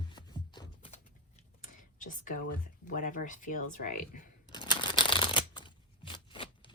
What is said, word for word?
Just go with whatever feels right.